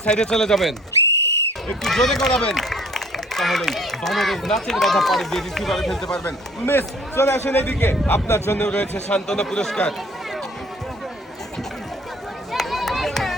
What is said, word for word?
সাইডে চলে যাবেন, একটু জোরে করাবেন, তাহলে বানরের নাচের বাধা পাড়ি দিয়ে রিসিভারে ফেলতে পারবেন। মিস চলে আসেন এদিকে, আপনার জন্য রয়েছে সান্ত্বনা পুরস্কার।